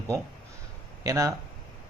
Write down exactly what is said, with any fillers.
இருக்கும். ஏன்னா